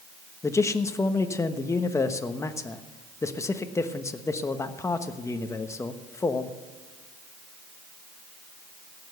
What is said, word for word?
Logicians formerly termed the universal matter, the specific difference of this or that part of the universal form.